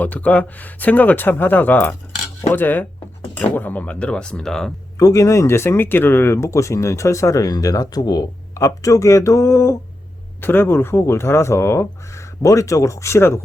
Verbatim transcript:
어떨까 생각을 참 하다가 어제 요걸 한번 만들어 봤습니다. 여기는 이제 생미끼를 묶을 수 있는 철사를 이제 놔두고 앞쪽에도 트래블 훅을 달아서 머리 쪽을 혹시라도